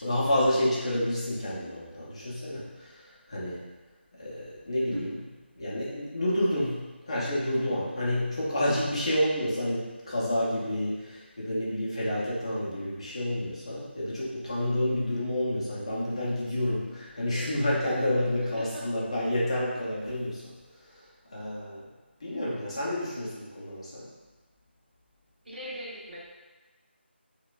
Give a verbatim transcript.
Daha fazla şey çıkarabilirsin kendine oradan. Düşünsene. Hani e, ne bileyim. Yani durdurdum. Her şey durdu an. Hani çok acil bir şey olmuyorsa, hani kaza gibi ya da ne bileyim felaket anı gibi bir şey olmuyorsa ya da çok utandığım bir durum olmuyorsa, hani ben buradan gidiyorum. Hani şunlar kendi aralarında kalsınlar, ben yeter bu kadar demiyorsam. Ee, bilmiyorum ya. Sen ne düşünüyorsun bu konuda mesela? İleri geri gitmek.